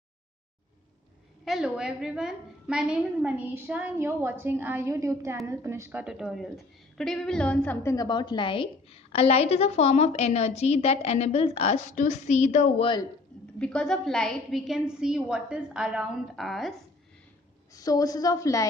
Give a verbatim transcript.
Hello everyone, my name is Manisha and you're watching our YouTube channel Tanishka Tutorials. Today we will learn something about light. A light is a form of energy that enables us to see the world. Because of light we can see what is around us. Sources of light.